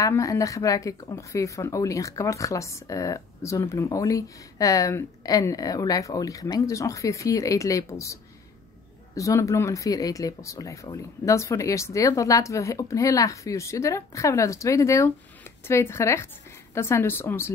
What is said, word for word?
En daar gebruik ik ongeveer van olie een kwart glas uh, zonnebloemolie um, en uh, olijfolie gemengd. Dus ongeveer vier eetlepels zonnebloem en vier eetlepels olijfolie. Dat is voor het eerste deel. Dat laten we op een heel laag vuur sudderen. Dan gaan we naar het tweede deel. Het tweede gerecht. Dat zijn dus onze